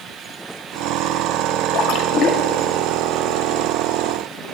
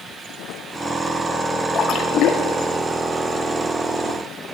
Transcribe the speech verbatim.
(no speech)